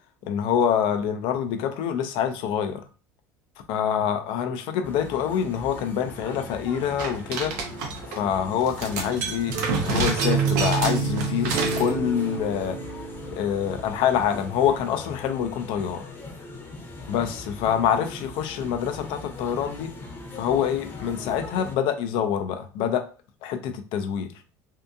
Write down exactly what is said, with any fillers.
ان هو ليوناردو دي كابريو لسه عيل صغير. فانا مش فاكر بدايته قوي، ان هو كان باين في عيله فقيره وكده. فهو كان عايز ايه، هو يسافر بقى، عايز يطير في كل آه، آه، انحاء العالم. هو كان اصلا حلمه يكون طيار، بس فمعرفش يخش المدرسه بتاعت الطيران دي. فهو ايه، من ساعتها بدأ يزور بقى، بدأ حته التزوير.